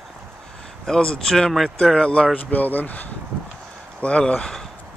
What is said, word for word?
That was a gym right there, that large building. A lot of